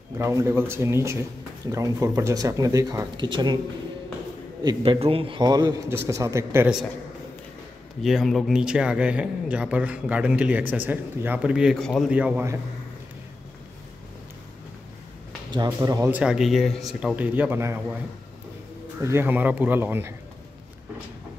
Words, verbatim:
Ground level से नीचे ground floor पर जैसे आपने देखा किचन, एक बेडरूम, हॉल जिसके साथ एक टेरेस है। तो ये हम लोग नीचे आ गए हैं जहाँ पर गार्डन के लिए एक्सेस है। तो यहाँ पर भी एक हॉल दिया हुआ है, जहाँ पर हॉल से आगे ये सिट आउट एरिया बनाया हुआ है। ये हमारा पूरा लॉन है।